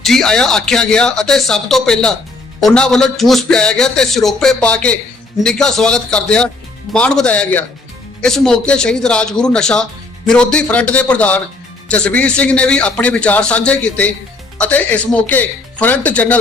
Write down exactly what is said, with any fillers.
ਜੀ ਆਇਆ ਆਖਿਆ ਗਿਆ ਅਤੇ ਸਭ ਤੋਂ ਪਹਿਲਾਂ ਉਹਨਾਂ ਵੱਲੋਂ ਜੂਸ ਪਿਆਇਆ ਗਿਆ ਤੇ ਸਿਰੋਪੇ ਪਾ ਕੇ ਨਿੱਘਾ ਸਵਾਗਤ ਕਰਦਿਆਂ ਮਾਣ ਵਧਾਇਆ ਗਿਆ। ਇਸ ਮੌਕੇ ਸ਼ਹੀਦ ਰਾਜਗੁਰੂ ਨਸ਼ਾ ਵਿਰੋਧੀ ਫਰੰਟ ਦੇ ਪ੍ਰਧਾਨ ਜਸਵੀਰ ਸਿੰਘ ਨੇ ਵੀ ਆਪਣੇ ਵਿਚਾਰ ਸਾਂਝੇ ਕੀਤੇ ਅਤੇ ਇਸ ਮੌਕੇ ਫਰੰਟ ਜਨਰਲ